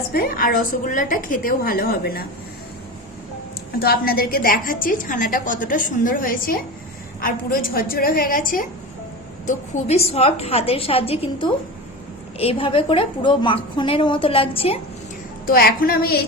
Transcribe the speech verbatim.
আসবে আর রসগোল্লাটা খেতেও ভালো হবে না। তো আপনাদেরকে দেখাচ্ছি ছানাটা কতটা সুন্দর হয়েছে আর পুরো ঝরঝরে হয়ে গেছে। তো খুবই সফট, হাতের সাহায্যে কিন্তু এইভাবে করে পুরো মাখনের মতো লাগছে। তো এখন আমি এই